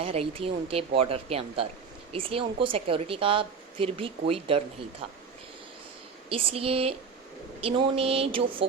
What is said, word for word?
रह रही थी उनके बॉर्डर के अंदर, इसलिए उनको सिक्योरिटी का फिर भी कोई डर नहीं था। इसलिए इन्होंने जो